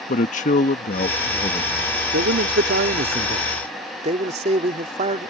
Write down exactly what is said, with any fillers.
but a chill of doubt held him. The women's battalion is in there. They will say we have found